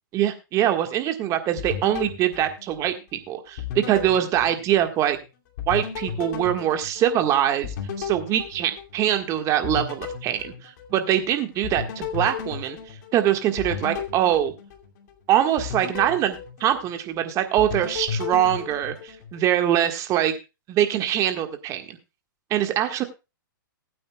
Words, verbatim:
Yeah, yeah, what's interesting about this, they only did that to white people because it was the idea of like white people were more civilized, so we can't handle that level of pain. But they didn't do that to black women because it was considered like, oh, almost like not in a complimentary, but it's like, oh, they're stronger, they're less like they can handle the pain. And it's actually